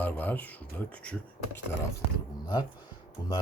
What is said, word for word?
var. Şurada küçük iki taraflıdır bunlar. Bunlar